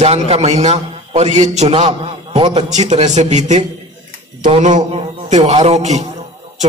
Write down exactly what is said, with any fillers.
रमजान का महीना और ये चुनाव बहुत अच्छी तरह से बीते। दोनों त्योहारों की